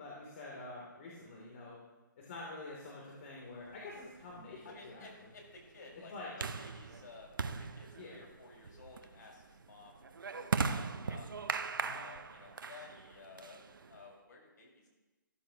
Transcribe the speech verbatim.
But you said, uh, recently, you know, it's not really so much a thing where, I guess it's a combination. I mean, if, if the kid, it's like, like he's, uh, he's three yeah. or four years old and asks his mom, I forgot. Uh, so, uh, you know, Daddy, uh, uh, where do babies